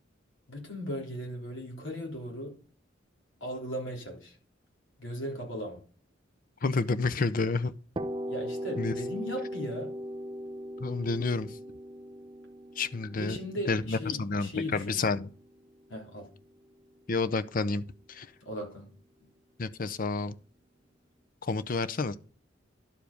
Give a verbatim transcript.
Bütün bölgelerini böyle yukarıya doğru algılamaya çalış. Gözlerini kapalı ama. O ne demek öyle ya? Ya işte Neyse. dediğimi yap bir ya. Tamam, deniyorum. Bir de Şimdi şimdi derin nefes şey alıyorum şeyi tekrar bir düşün. saniye. Heh, al. Bir odaklanayım. Odaklan. Nefes al. Komutu versene.